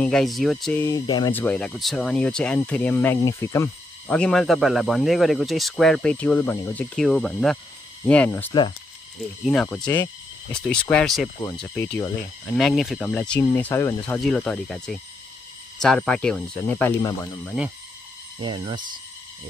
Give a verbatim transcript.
Guys यो चाहिँ damage भइरहेको छ अनि यो चाहिँ एन्थेरियम म्याग्निफिकम। अघि मैले तपाईँहरूलाई भन्दै गरेको चाहिँ स्क्वायर पेटियोल भनेको चाहिँ के हो भन्दा यहाँ हेर्नुहोस् ल, ए यिनीहरूको चाहिँ यस्तो स्क्वायर सेपको हुन्छ पेटियोल है। अनि म्याग्निफिकमलाई चिन्ने सबैभन्दा सजिलो तरिका चाहिँ चार पाटे हुन्छ नेपालीमा भनौँ भने। यहाँ हेर्नुहोस्